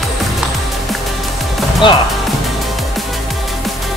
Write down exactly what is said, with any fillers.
Ah!